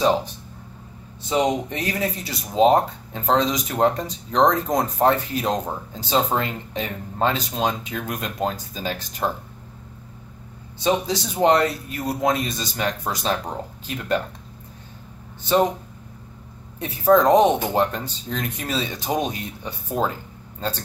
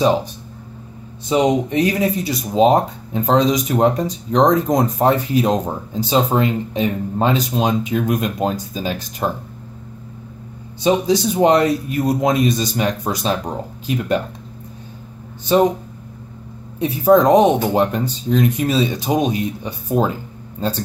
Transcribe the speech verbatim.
themselves. So even if you just walk in front of those two weapons, you're already going five feet over and suffering a minus one to your movement points the next turn. So this is why you would want to use this mech for a sniper roll. Keep it back. So if you fired all of the weapons, you're going to accumulate a total heat of forty. And that's